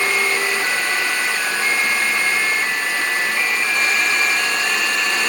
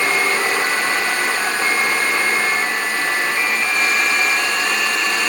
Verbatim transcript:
(no speech)